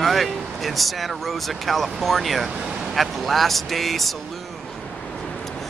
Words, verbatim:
Alright, in Santa Rosa, California, at the Last Day Saloon.